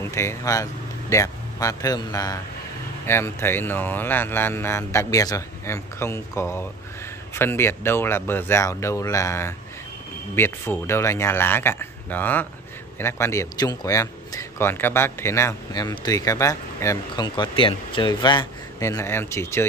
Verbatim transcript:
Thấy hoa đẹp, hoa thơm là em thấy nó là lan đặc biệt rồi. Em không có phân biệt đâu là bờ rào, đâu là biệt phủ, đâu là nhà lá cả. Đó, đấy là quan điểm chung của em. Còn các bác thế nào, em tùy các bác. Em không có tiền chơi va nên là em chỉ chơi